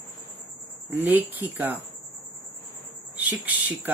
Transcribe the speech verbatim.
लेखिका, शिक्षिका,